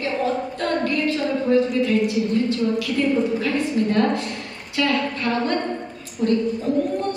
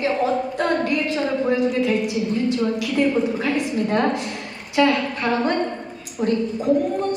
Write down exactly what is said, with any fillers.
어떤 리액션을 보여주게 될지 문지원 기대해 보도록 하겠습니다. 자, 다음은 우리 공문